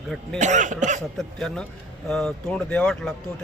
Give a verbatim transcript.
घटनेला सातत्यानं तोंड द्यावंच लागतो.